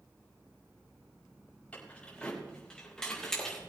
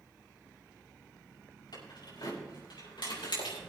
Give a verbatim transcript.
(no speech)